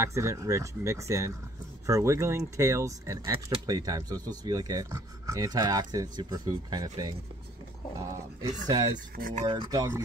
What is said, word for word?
antioxidant-rich mix-in for wiggling tails and extra playtime. So it's supposed to be like a antioxidant superfood kind of thing. Um, it says for doggies